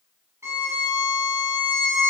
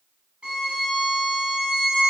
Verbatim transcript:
(no speech)